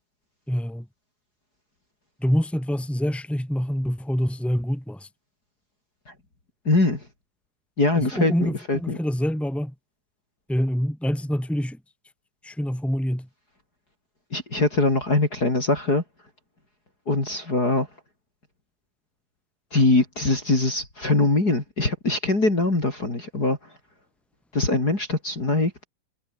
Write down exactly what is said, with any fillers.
Äh, Du musst etwas sehr schlecht machen, bevor du es sehr gut machst. Hm. Ja, Ist un gefällt mir, ungef gefällt ungefähr mir. dasselbe, aber ähm, eins ist natürlich schöner formuliert. Ich, ich hätte dann noch eine kleine Sache, und zwar die, dieses, dieses Phänomen. Ich hab, ich kenne den Namen davon nicht, aber dass ein Mensch dazu neigt,